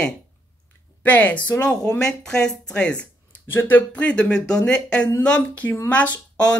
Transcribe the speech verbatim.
Père, selon Romains treize, treize, je te prie de me donner un homme qui marche en